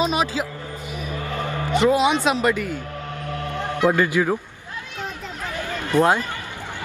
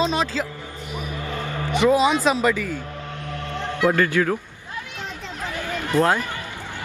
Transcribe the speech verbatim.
No, not here. Throw on somebody. What did you do? Why?